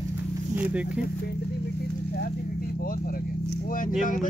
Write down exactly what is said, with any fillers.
ये देखिए, पिंड दी मिट्टी ते शहर दी मिट्टी बहुत फर्क है। वो ये